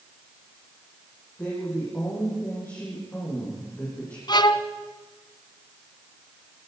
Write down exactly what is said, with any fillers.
They were the only band she owned, but the